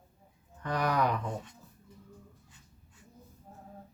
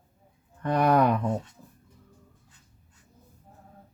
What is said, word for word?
ห้าหก